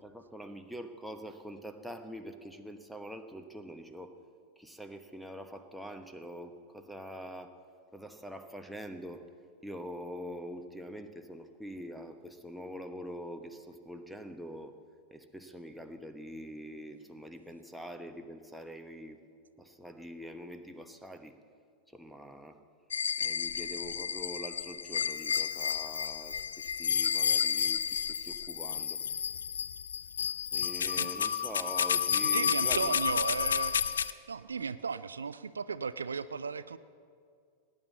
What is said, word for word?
Hai fatto la miglior cosa a contattarmi perché ci pensavo l'altro giorno, dicevo chissà che fine avrà fatto Angelo, cosa, cosa starà facendo. Io ultimamente sono qui a questo nuovo lavoro che sto svolgendo e spesso mi capita di, insomma, di pensare, ripensare ai miei passati, ai momenti passati, insomma, e mi chiedevo proprio l'altro giorno di cosa stessi magari ti stessi occupando. E non so, ti, Dimmi ti va di... Antonio, eh, no, dimmi Antonio, sono qui proprio perché voglio parlare con